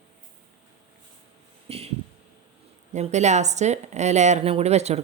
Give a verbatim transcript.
നമുക്ക് ലാസ്റ്റ് ലെയറിനും കൂടി വെച്ച് കൊടുക്കാം.